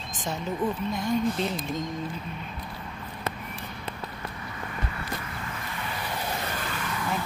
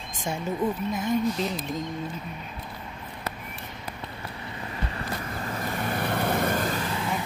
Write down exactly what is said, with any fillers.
sa loob ng building.